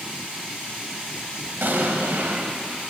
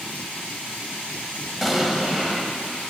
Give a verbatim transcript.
(no speech)